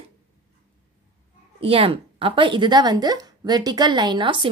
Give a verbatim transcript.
M. அப்ப இதுதான் வந்து vertical line of